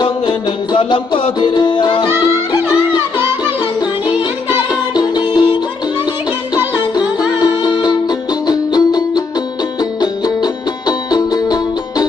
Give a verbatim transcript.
salam ko kireya